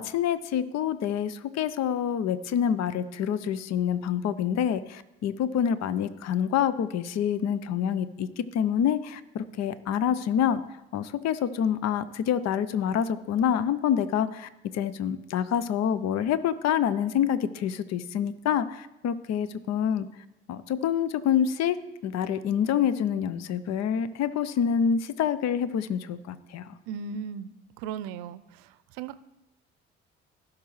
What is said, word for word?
친해지고 내 속에서 외치는 말을 들어줄 수 있는 방법인데 이 부분을 많이 간과하고 계시는 경향이 있기 때문에 그렇게 알아주면 어 속에서 좀 '아 드디어 나를 좀 알아줬구나. 한번 내가 이제 좀 나가서 뭘 해 볼까?'라는 생각이 들 수도 있으니까 그렇게 조금 어 조금 조금씩 나를 인정해 주는 연습을 해 보시는 시작을 해 보시면 좋을 것 같아요. 음 그러네요. 생각